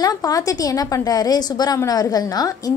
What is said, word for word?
எல்லாம் பார்த்துட்டு என்ன பண்ணுறாரு சுப்பராமன் அவர்கள்னா